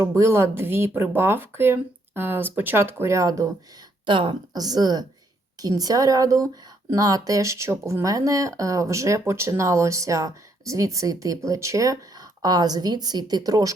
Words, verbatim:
робила дві прибавки з початку ряду та з кінця ряду на те, щоб в мене вже починалося звідси йти плече, а звідси йти трошки